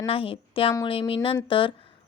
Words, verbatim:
नाहीत, त्यामुळे मी नंतर